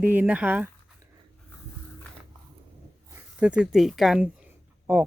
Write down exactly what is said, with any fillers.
ดีนะคะสถิติการออก